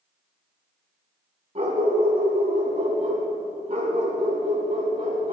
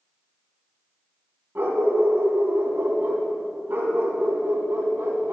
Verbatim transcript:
(no speech)